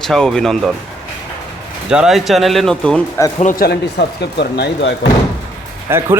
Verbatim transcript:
আচ্ছা অভিনন্দন। যারা এই চ্যানেলে নতুন এখনও চ্যানেলটি সাবস্ক্রাইব করেন নাই দয়া করে এখনই